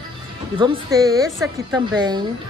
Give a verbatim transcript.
E vamos ter esse aqui também,